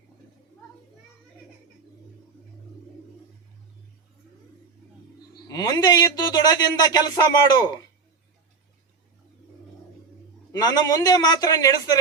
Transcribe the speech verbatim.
ಮುಂದೆ ಇದ್ದು ದೃಢದಿಂದ ಕೆಲಸ ಮಾಡು, ನನ್ನ ಮುಂದೆ ಮಾತ್ರ ನಡೆಸಿದ್ರೆ